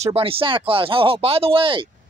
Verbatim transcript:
Bunny Santa Claus. Ho ho. By the way,